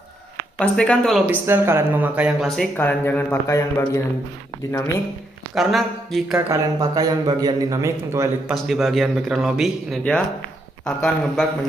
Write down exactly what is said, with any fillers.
Pastikan kalau di setel kalian memakai yang klasik, kalian jangan pakai yang bagian dinamik. Karena jika kalian pakai yang bagian dinamik untuk elite pass di bagian background lobby, ini dia akan ngebug